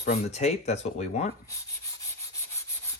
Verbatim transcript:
from the tape. That's what we want.